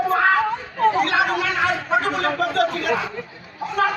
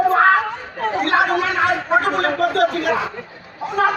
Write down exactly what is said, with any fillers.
பட்டு